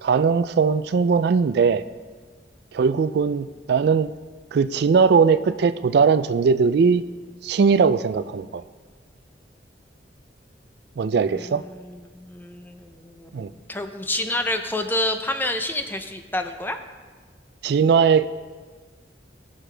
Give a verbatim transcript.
가능성은 충분한데, 결국은 나는 그 진화론의 끝에 도달한 존재들이 신이라고 생각하는 거야. 뭔지 알겠어? 응. 결국 진화를 거듭하면 신이 될 수 있다는 거야? 진화의